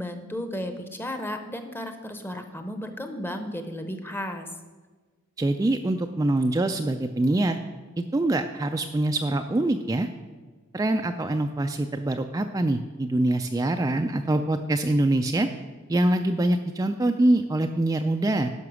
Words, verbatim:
bantu gaya bicara dan karakter suara kamu berkembang jadi lebih khas. Jadi untuk menonjol sebagai penyiar, itu nggak harus punya suara unik ya? Tren atau inovasi terbaru apa nih di dunia siaran atau podcast Indonesia yang lagi banyak dicontoh nih oleh penyiar muda?